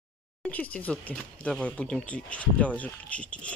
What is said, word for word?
Чистить зубки. Давай будем чистить. Давай зубки чистить.